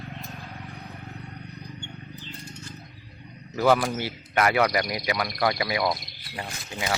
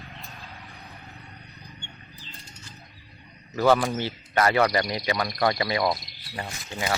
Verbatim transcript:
หรือว่ามันมีตายอดแบบนี้แต่มันก็จะไม่ออกนะครับเห็นไหมครับ